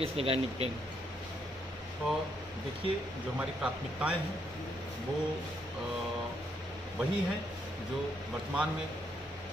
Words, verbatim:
इस निगरानी निपटेंगे? तो देखिए, जो हमारी प्राथमिकताएं हैं वो आ, वही हैं जो वर्तमान में